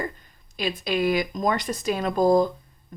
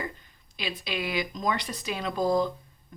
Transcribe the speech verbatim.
It's a more sustainable